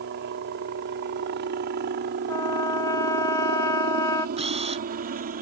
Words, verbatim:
(no speech)